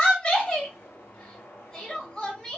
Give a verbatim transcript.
Stop it! They don't love me.